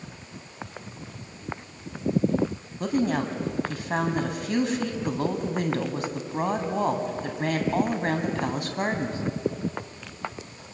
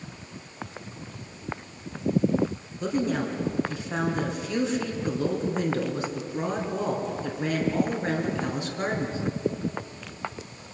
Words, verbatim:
Looking out, he found that a few feet below the window was the broad wall that ran all around the palace gardens.